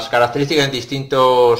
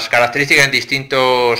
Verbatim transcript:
características en distintos